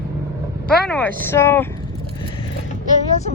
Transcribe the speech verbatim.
But anyway, so yeah, you got some